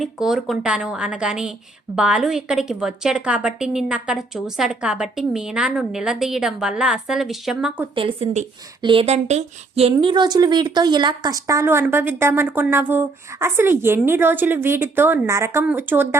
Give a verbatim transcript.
కోరుకుంటాను అనగానే, బాలు ఇక్కడికి వచ్చాడు కాబట్టి, నిన్నక్కడ చూశాడు కాబట్టి మీనాను నిలదీయడం వల్ల అసలు విషయం మాకు తెలిసింది. లేదంటే ఎన్ని రోజులు వీడితో ఇలా కష్టాలు అనుభవిద్దామనుకున్నావు? అసలు ఎన్ని రోజులు వీడితో నరకం చూద్దాం